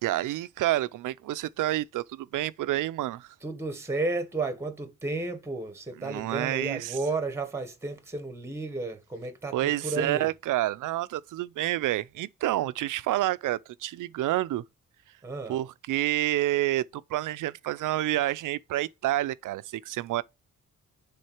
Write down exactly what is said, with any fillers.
E aí, cara, como é que você tá aí? Tá tudo bem por aí, mano? Tudo certo? Ai, quanto tempo? Você tá Não ligando é aí isso? agora? Já faz tempo que você não liga. Como é que tá tudo por Pois é, aí? cara. Não, tá tudo bem, velho. Então, deixa eu te falar, cara. Tô te ligando Ah, porque tô planejando fazer uma viagem aí pra Itália, cara. Sei que você mora.